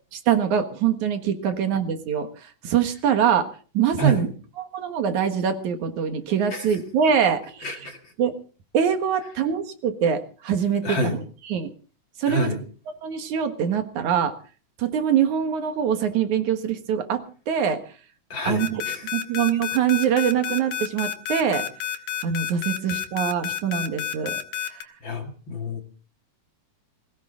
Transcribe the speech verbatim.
したのが本当にきっかけなんですよ。そしたら、まさに日はい。本語の方が大事だっていうことに気がついて、で、英語は楽しくて始めてたのはい。に、それを仕はい。事にしようってなったら、とても日本語の方を先に勉強する必要があって、あの、はい。つみを感じられなくなってしまって、あの、挫折した人なんです。いや、もう